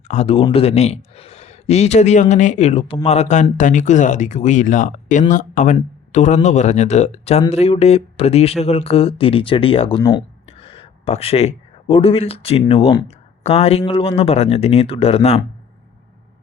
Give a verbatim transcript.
അതുകൊണ്ട് തന്നെ ഈ ചതി അങ്ങനെ എളുപ്പം മറക്കാൻ തനിക്ക് സാധിക്കുകയില്ല എന്ന് അവൻ തുറന്നു പറഞ്ഞത് ചന്ദ്രയുടെ പ്രതീക്ഷകൾക്ക് തിരിച്ചടിയാകുന്നു. പക്ഷേ ഒടുവിൽ ചിന്നുവും കാര്യങ്ങൾ വന്ന് പറഞ്ഞതിനെ തുടർന്ന്